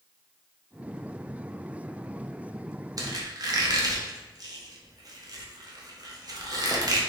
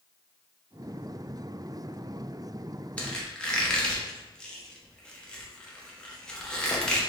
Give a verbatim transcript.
(no speech)